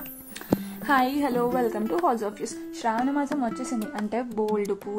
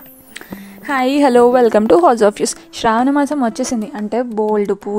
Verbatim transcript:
Hi hello welcome to has of use. శ్రావణ మాసం వచ్చేసింది అంటే బోల్డ్ పూజ